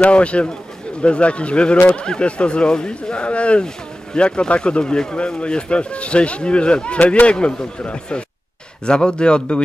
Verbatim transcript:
Dało się bez jakiejś wywrotki też to zrobić, no ale jako tako dobiegłem, no jestem szczęśliwy, że przebiegłem tą trasę. Zawody odbyły